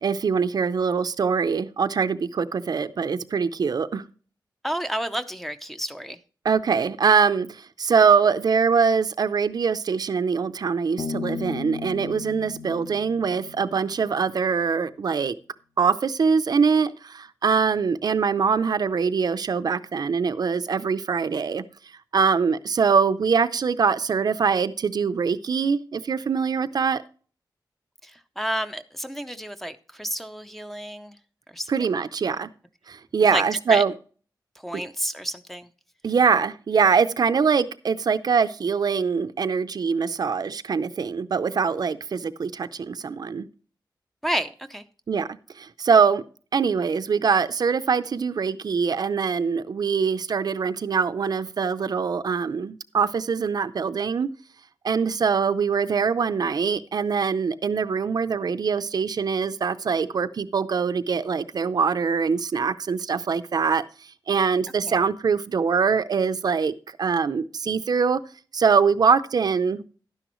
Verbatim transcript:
If you wanna hear the little story, I'll try to be quick with it, but it's pretty cute. Oh, I would love to hear a cute story. Okay, um, so there was a radio station in the old town I used to live in, and it was in this building with a bunch of other, like, offices in it, um, and my mom had a radio show back then, and it was every Friday. Um, so we actually got certified to do Reiki, if you're familiar with that? Um, something to do with, like, crystal healing or Pretty something? much, yeah. Okay. Like, Yeah, different so points or something? Yeah, yeah, it's kinda like it's like a healing energy massage kinda thing, but without, like, physically touching someone. Right, okay. Yeah. So, anyways, we got certified to do Reiki, and then we started renting out one of the little, um, offices in that building, and so we were there one night, and then in the room where the radio station is, that's, like, where people go to get, like, their water and snacks and stuff like that, and the Okay. soundproof door is, like, um, see-through, so we walked in